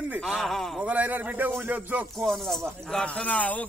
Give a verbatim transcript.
మొగలైన బిడ్డ ఊళ్ళో జోక్కు అన్నదమ్మా.